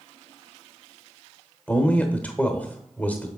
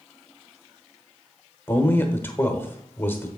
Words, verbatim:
Only at the twelfth was the